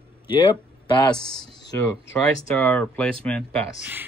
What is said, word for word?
Yep, pass. So TriStar placement pass.